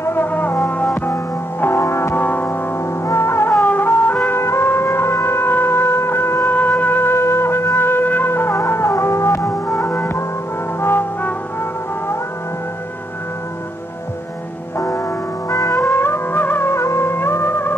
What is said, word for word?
(no speech)